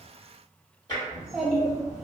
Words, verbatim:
Salut.